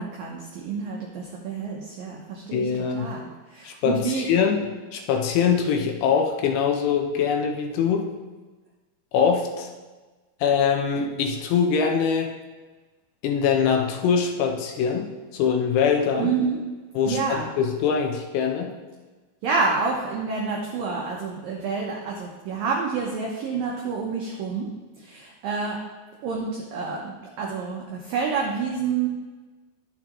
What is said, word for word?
kannst, die Inhalte besser behältst. Ja, verstehe ich Ja. total. Und wie Spazieren spazieren tue ich auch genauso gerne wie du, oft. Ähm, ich tue gerne in der Natur spazieren, so in Wäldern. mhm. Wo Ja. spazierst du eigentlich gerne? Ja, auch in der Natur. Also, äh, Wälder, also wir haben hier sehr viel Natur um mich rum. Äh, und äh, also äh, Felder, Wiesen,